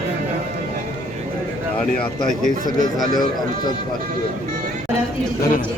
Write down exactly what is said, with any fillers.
आणि आता हे सगळं झाल्यावर आमच्याच बाकी